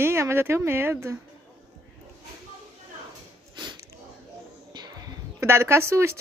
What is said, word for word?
Ih, mas eu tenho medo. Cuidado com a susto.